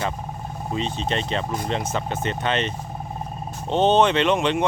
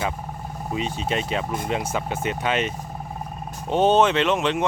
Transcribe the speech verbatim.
ครับปุ๋ยขี้ไก่แกบรุ่งเรืองทรัพย์เกษตรไทยโอ้ยไปลงเบิ่ง